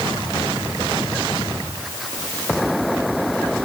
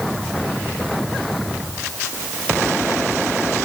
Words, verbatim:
(no speech)